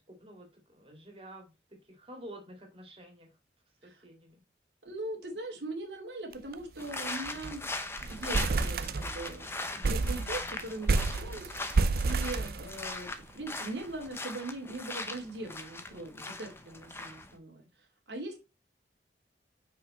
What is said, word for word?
Ну вот, живя в таких холодных отношениях с соседями? Ну, ты знаешь, мне нормально, потому что у меня есть друзья, которые меня общаются, и, э, в принципе, мне главное, чтобы они не были враждебно настроены. Вот это для меня самое основное. А есть